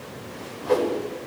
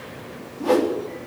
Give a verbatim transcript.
(no speech)